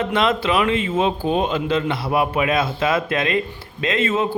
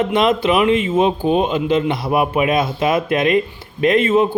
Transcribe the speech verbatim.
ના ત્રણ યુવકો અંદર નહાવા પડ્યા હતા ત્યારે બે યુવકો